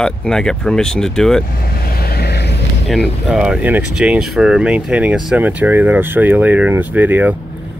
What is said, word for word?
and I got permission to do it in uh, in exchange for maintaining a cemetery that I'll show you later in this video.